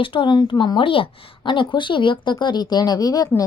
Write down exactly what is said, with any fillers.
રેસ્ટોરન્ટમાં મળ્યા અને ખુશી વ્યક્ત કરી. તેણે વિવેકને